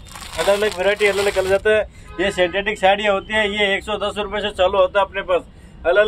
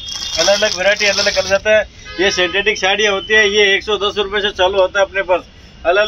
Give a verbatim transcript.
अलग अलग वैरायटी अलग अलग कलर जाता है। ये सिंथेटिक साड़ियाँ होती है, ये एक सौ दस रुपये से चालू होता है अपने पास। अलग